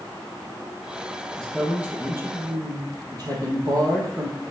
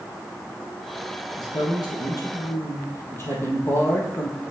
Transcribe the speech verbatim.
So each, each of you each had been barred from